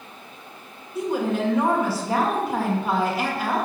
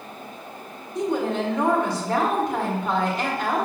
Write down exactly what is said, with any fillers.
He won an enormous Valentine pie and